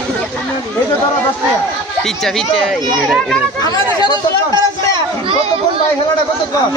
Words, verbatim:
পিচ্চা পিচ্চা